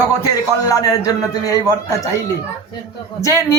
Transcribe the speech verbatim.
জগতের কল্যাণের জন্য তুমি এই বরটা চাইলে যে